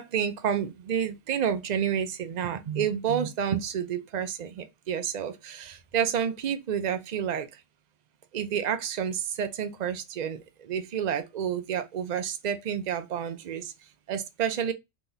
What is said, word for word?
thing come the thing of genuinity now, it boils down to the person him yourself. There are some people that feel like if they ask some certain question, they feel like, oh, they are overstepping their boundaries, especially